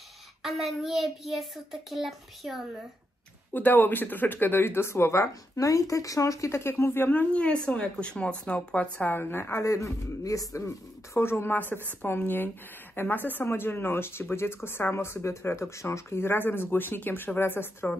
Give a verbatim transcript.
A na niebie są takie lampiony. Udało mi się troszeczkę dojść do słowa. No i te książki, tak jak mówiłam, no nie są jakoś mocno opłacalne, ale jest, tworzą masę wspomnień, masę samodzielności, bo dziecko samo sobie otwiera tę książkę i razem z głośnikiem przewraca stronę.